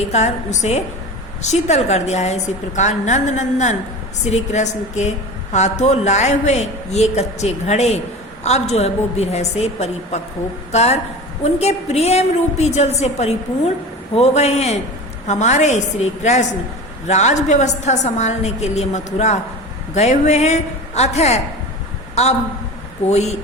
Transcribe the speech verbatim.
लेकर उसे शीतल कर दिया है। इसी प्रकार नंद नंदन श्री कृष्ण के हाथों लाए हुए ये कच्चे घड़े अब जो है वो विरह से परिपक्व होकर उनके प्रेम रूपी जल से परिपूर्ण हो गए हैं। हमारे श्री कृष्ण राज व्यवस्था संभालने के लिए मथुरा गए हुए हैं, अतः अब कोई